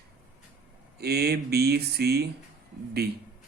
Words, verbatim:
A B C D